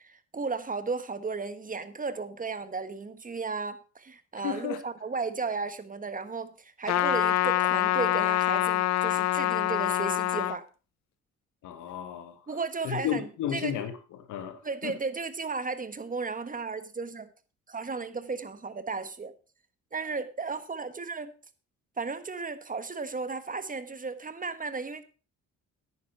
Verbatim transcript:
雇了好多好多人演各种各样的邻居呀，啊，路上的外教呀什么的，然后还雇了一个团队给他孩子就是制定这个学习计划。哦，不过就就是用还很这个用心良苦，嗯。对对对，这个计划还挺成功，然后他儿子就是考上了一个非常好的大学。但是呃后来就是反正就是考试的时候，他发现就是他慢慢的因为